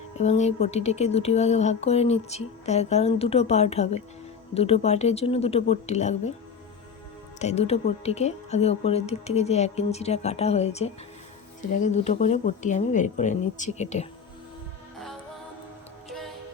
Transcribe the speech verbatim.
এবং এই পট্টিটাকে দুটি ভাগে ভাগ করে নিচ্ছি, তার কারণ দুটো পার্ট হবে, দুটো পার্টের জন্য দুটো পট্টি লাগবে। তাই দুটো পট্টিকে আগে ওপরের দিক থেকে যে এক ইঞ্চিটা কাটা হয়েছে সেটাকে দুটো করে পট্টি আমি বের করে নিচ্ছি কেটে।